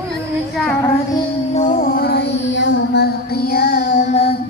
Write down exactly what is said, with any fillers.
شعر النور يوم القيامة